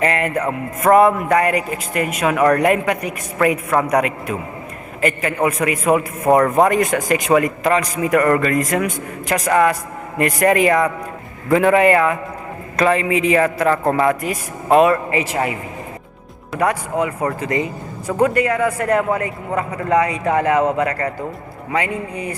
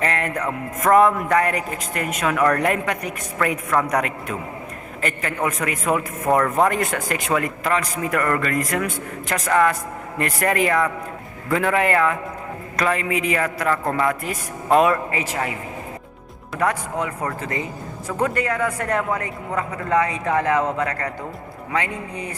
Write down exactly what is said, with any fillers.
and um, from direct extension or lymphatic spread from the rectum. It can also result for various sexually transmitted organisms such as Neisseria, gonorrhea, chlamydia trachomatis, or H I V. So that's all for today. So good day, assalamu alaikum wa rahmatullahi ta'ala wa barakatuh. My name is